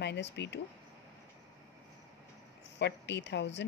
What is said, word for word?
minus P two, forty thousand